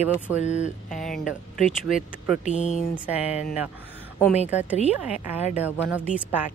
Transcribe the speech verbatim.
flavorful and rich with proteins and uh, omega three. I add uh, one of these packs